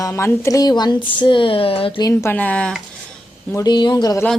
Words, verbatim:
monthly once clean பண்ண முடியுங்கிறதெல்லாம்